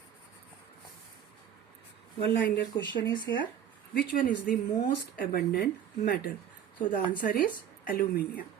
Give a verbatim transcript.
One liner question is here. Which one is the most abundant metal? So the answer is aluminium.